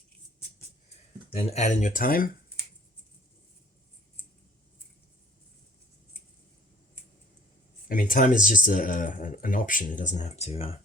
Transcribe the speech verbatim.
Then add in your thyme. I mean, thyme is just a, a, an option. It doesn't have to uh,